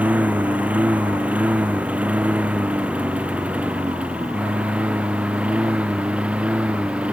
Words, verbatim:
(no speech)